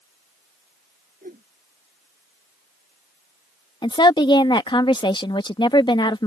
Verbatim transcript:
And so began that conversation which had never been out of